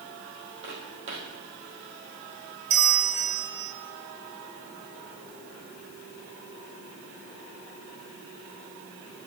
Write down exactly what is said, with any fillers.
(no speech)